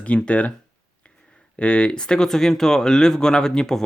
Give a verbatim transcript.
Ginter. Z tego co wiem, to L Y W go nawet nie powołał.